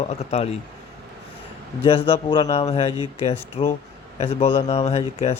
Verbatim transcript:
ਇਕਤਾਲੀ, ਜਿਸ ਦਾ ਪੂਰਾ ਨਾਮ ਹੈ ਜੀ ਕੈਸਟਰੋ। ਇਸ ਬਾਲ ਦਾ ਨਾਮ ਹੈ ਜੀ ਕੈਸਟਰੋ